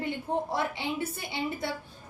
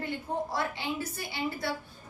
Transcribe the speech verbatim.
लिखो और एंड से एंड तक